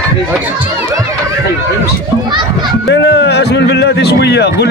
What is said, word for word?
انا اسم البلاتي شويه.